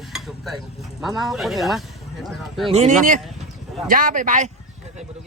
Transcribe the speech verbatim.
มามาคนหนึ่งมานี่นี่นี่ย่าไปไป